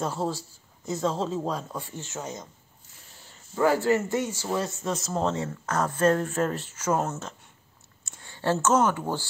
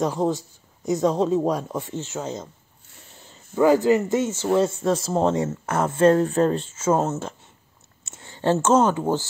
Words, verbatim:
the host, is the Holy One of Israel. Brethren, these words this morning are very, very strong. And God was